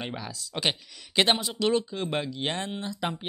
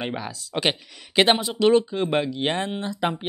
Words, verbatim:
dibahas. Oke, kita masuk dulu ke bagian tampilan